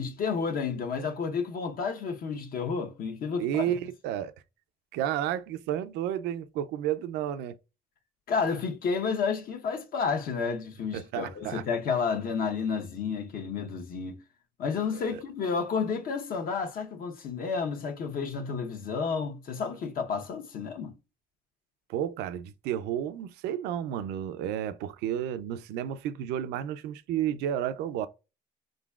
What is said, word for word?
de terror ainda, mas Acordei com Vontade foi filme de terror? Por incrível que pareça. Eita, caraca, que sonho doido, hein? Ficou com medo não, né? Cara, eu fiquei, mas eu acho que faz parte, né, de filme de terror. Você tem aquela adrenalinazinha, aquele medozinho. Mas eu não sei o que ver. Eu acordei pensando, ah, será que eu vou no cinema? Será que eu vejo na televisão? Você sabe o que que tá passando no cinema? Pô, cara, de terror, não sei não, mano. É porque no cinema eu fico de olho mais nos filmes que, de herói que eu gosto.